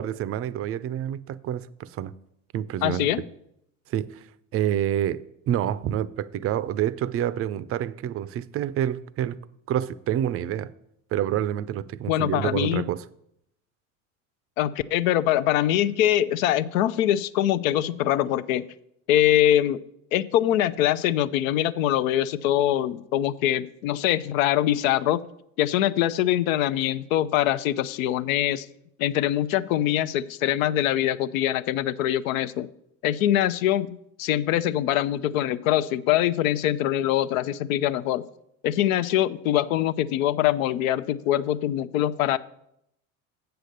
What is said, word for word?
de semanas y todavía tienes amistad con esas personas. Qué ¿Ah, impresionante. sigue? Sí. Eh, no, no he practicado. De hecho, te iba a preguntar en qué consiste el, el CrossFit. Tengo una idea, pero probablemente lo estoy Bueno, confundiendo para con otra mí, cosa. ok, pero para, para mí es que, o sea, el CrossFit es como que algo súper raro porque eh, es como una clase, en mi opinión, mira como lo veo, es todo como que, no sé, es raro, bizarro, que es una clase de entrenamiento para situaciones, entre muchas comillas, extremas de la vida cotidiana. ¿A qué me refiero yo con eso? El gimnasio siempre se compara mucho con el CrossFit. ¿Cuál es la diferencia entre uno y lo otro? Así se explica mejor. El gimnasio, tú vas con un objetivo para moldear tu cuerpo, tus músculos para